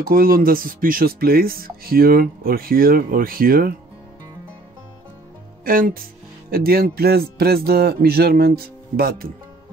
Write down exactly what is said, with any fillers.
Coil on the suspicious place, here or here or here, and at the end press, press the measurement button.